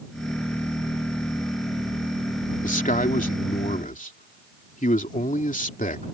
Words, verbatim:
The sky was enormous. He was only a speck